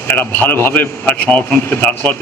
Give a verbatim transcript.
এরা ভালোভাবে আর সংগঠনকে দাঁড় করাতে